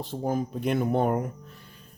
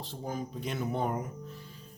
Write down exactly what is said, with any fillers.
supposed to warm up again tomorrow.